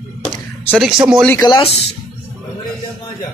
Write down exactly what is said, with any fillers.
Sadik sa moli kalas.